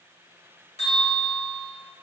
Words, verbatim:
(no speech)